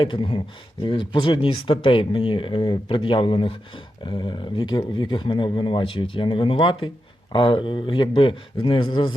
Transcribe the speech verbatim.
По жодній статей мені пред'явлених, в яких, в яких мене обвинувачують, я не винуватий. А якби не